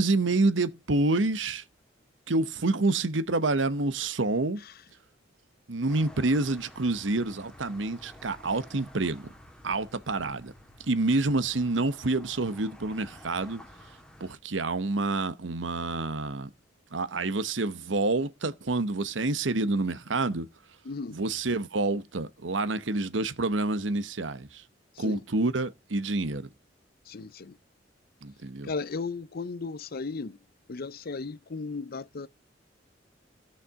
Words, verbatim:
e meio depois que eu fui conseguir trabalhar no som, numa empresa de cruzeiros altamente, alto emprego, alta parada. E mesmo assim não fui absorvido pelo mercado, porque há uma... uma... Aí você volta, quando você é inserido no mercado, uhum. você volta lá naqueles dois problemas iniciais. Sim. Cultura e dinheiro. Sim, sim. Entendeu? Cara, eu quando saí, eu já saí com data